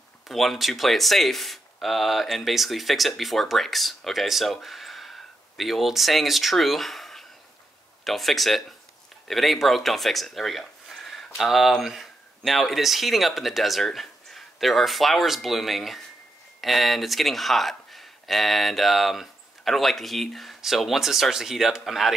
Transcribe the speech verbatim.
wanted to play it safe uh, and basically fix it before it breaks. Okay, so the old saying is true, don't fix it. If it ain't broke, don't fix it. There we go. Um, now, it is heating up in the desert. There are flowers blooming, and it's getting hot. And um, I don't like the heat, so once it starts to heat up, I'm out of